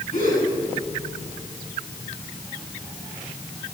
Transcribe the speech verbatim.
(no speech)